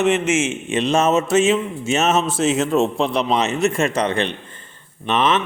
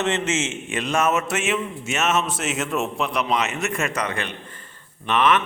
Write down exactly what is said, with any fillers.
வேண்டி எல்லாவற்றையும் தியாகம் செய்கின்ற ஒப்பந்தமா என்று கேட்டார்கள். நான்